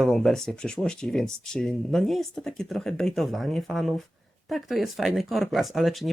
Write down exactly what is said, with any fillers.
nową wersję w przyszłości, więc czy no nie jest to takie trochę bejtowanie fanów? Tak, to jest fajny core class, ale czy nie